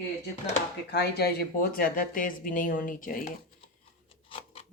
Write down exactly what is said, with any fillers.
जितना आपके खाई जाए, ये बहुत ज़्यादा तेज़ भी नहीं होनी चाहिए।